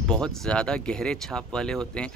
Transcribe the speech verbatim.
बहुत ज़्यादा गहरे छाप वाले होते हैं,